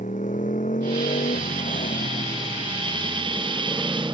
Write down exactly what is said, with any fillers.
(no speech)